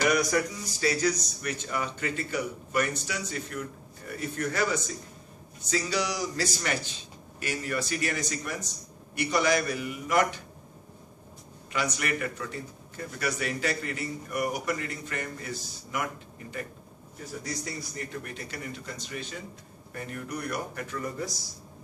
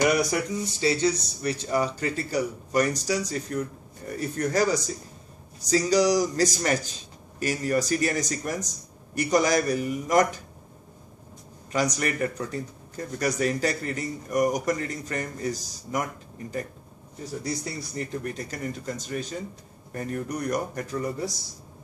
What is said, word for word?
There are certain stages which are critical. For instance, if you uh, if you have a si single mismatch in your cDNA sequence, E. coli will not translate that protein, okay, because the intact reading, uh, open reading frame is not intact. Okay, so these things need to be taken into consideration when you do your heterologous